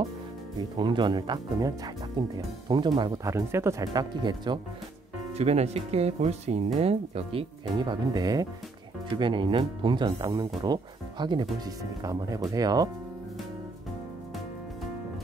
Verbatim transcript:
이 동전을 닦으면 잘 닦인대요. 동전 말고 다른 쇠도 잘 닦이겠죠. 주변을 쉽게 볼 수 있는 여기 괭이밥인데 주변에 있는 동전 닦는 거로 확인해 볼 수 있으니까 한번 해보세요.